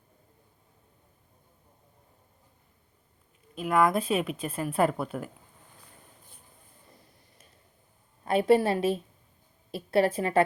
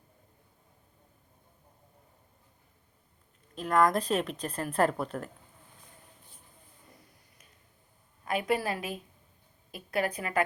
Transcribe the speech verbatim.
ఇలాగ షేప్ ఇచ్చేసాను, సరిపోతుంది. అయిపోయిందండి. ఇక్కడ చిన్న టక్